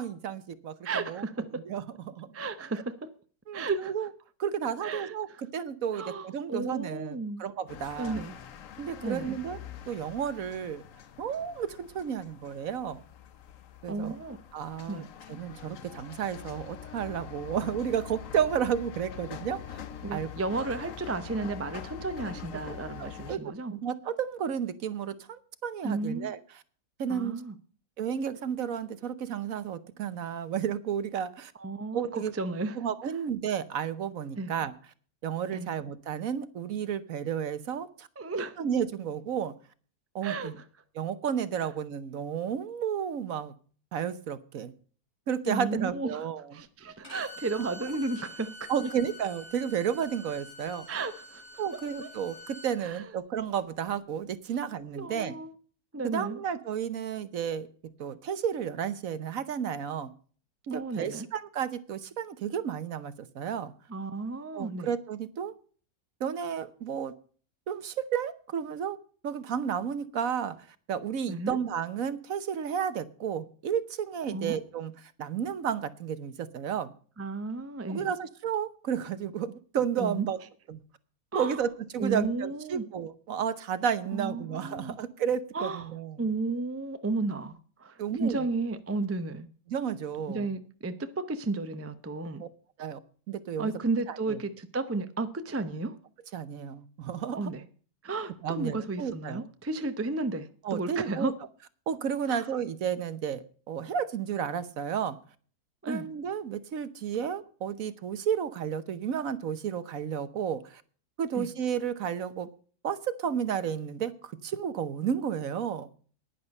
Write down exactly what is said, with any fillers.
인상씩 막 그렇게 먹었거든요. 음 그래서 그렇게 다 사줘서 그때는 또 이제 '고 정도 선은 오. 그런가 보다.' 네. 근데 네. 그랬는데 또 영어를 너무 천천히 하는 거예요. 그래서 어. '아 네. 쟤는 저렇게 장사해서 어떡하려고.' 우리가 걱정을 하고 그랬거든요. 음 아이고 영어를 할 줄 아시는데 말을 천천히 하신다라는 말씀이신 거죠? 뭔가 떠듬거리는 느낌으로 천천히 음. 하길래 '쟤는 아. 여행객 상대로 하는데 저렇게 장사해서 어떡하나.' 막 이러고 우리가 어 어 되게 걱정을. 걱정하고 했는데 알고 네. 보니까 영어를 예. 잘 못하는 우리를 배려해서 천천히 해 준 거고 어 그 영어권 애들하고는 너무 막 자연스럽게 그렇게 오. 하더라고요. 데려받은 어 거였군요. 그니까요. 되게 배려받은 거였어요. 어 그래서 또 그때는 또 '그런가 보다.' 하고 이제 지나갔는데 어. 네네. 그다음 날 저희는 이제 그 또 퇴실을 열한 시에는 하잖아요. 근데 어 배 네네. 시간까지 또 시간이 되게 많이 남았었어요. 아 어 네. 그랬더니 또 "너네 뭐 좀 쉴래?" 그러면서 "여기 방 남으니까" 그러니까 우리 네. 있던 방은 퇴실을 해야 됐고 일 층에 이제 어. 좀 남는 방 같은 게 좀 있었어요. 아 "거기 예. 가서 쉬어." 그래 가지고 돈도 안 어. 받고 또 거기서 또 주구장창 오. 쉬고 아 자다 일어나고 막 아. 그랬거든요. 오 어머나. 너무 굉장히 어 네네. 이상하죠. 굉장히 예 뜻밖의 친절이네요 또. 어 맞아요. 근데 또 아 여기서 끝이 근데 또 아니에요. 이렇게 듣다 보니 아 끝이 아니에요? 어 끝이 아니에요. 어 네. 또 그다음 뭐가 날은 더 또 있었나요? 있어요. 퇴실을 또 했는데 또 어 퇴실 또 뭘까요? 했어. 어 그러고 나서 이제는 인제 어 헤어진 줄 알았어요. 예. 그랬는데 며칠 뒤에 어디 도시로 가려고 유명한 도시로 가려고 그 예. 도시를 가려고 버스 터미널에 있는데 그 친구가 오는 거예요.